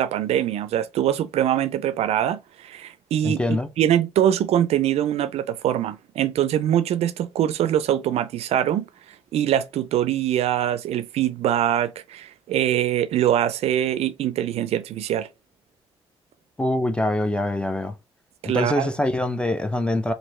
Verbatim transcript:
la pandemia, o sea, estuvo supremamente preparada y, y Entiendo. tienen todo su contenido en una plataforma. Entonces, muchos de estos cursos los automatizaron y las tutorías, el feedback, eh, lo hace i- inteligencia artificial. Uh, ya veo, ya veo, ya veo. Entonces Claro. es ahí donde, es donde entra